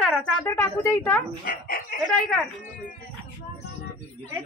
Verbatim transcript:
चादर टाकू दे इथं. हे टायगर